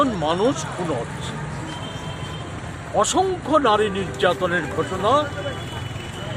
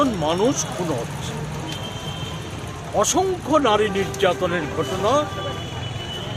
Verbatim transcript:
মানুষ খুন হচ্ছে, অসংখ্য নারী নির্যাতনের ঘটনা